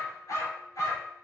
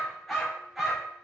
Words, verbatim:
(no speech)